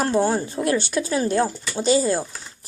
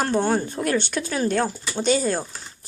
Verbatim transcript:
한번 소개를 시켜드렸는데요. 어떠세요?